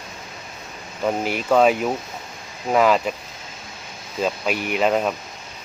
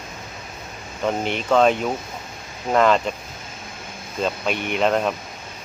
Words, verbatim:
ตอนนี้ก็อายุน่าจะเกือบปีแล้วนะครับ